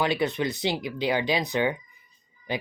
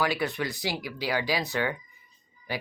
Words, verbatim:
molecules will sink if they are denser, like